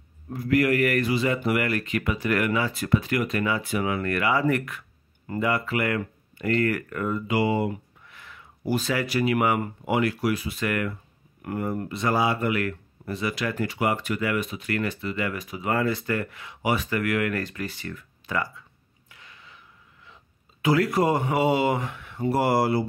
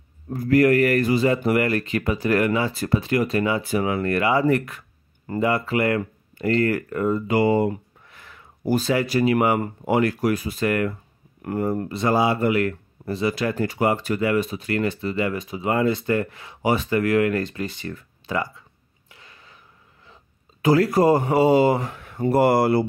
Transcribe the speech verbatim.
Bio je izuzetno veliki patri, naci, patriota i nacionalni radnik, dakle, i do u sećanjima onih koji su se um, zalagali za četničku akciju od devetsto trinaeste do devetsto dvanaeste ostavio je neizbrisiv trag. Toliko o Golub